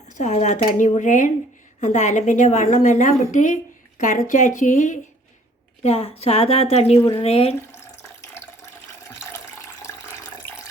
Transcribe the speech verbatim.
சாதா தண்ணி விட்றேன். அந்த அலம்பின வெள்ளமெல்லாம் விட்டு கரைச்சாச்சு. சாதா தண்ணி விட்றேன்.